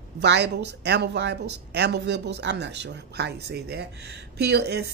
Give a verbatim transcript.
Viables, amovibles, amovibles, I'm not sure how you say that. Peel and